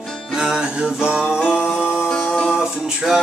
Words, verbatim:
I have often tried